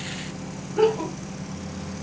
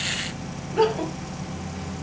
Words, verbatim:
(no speech)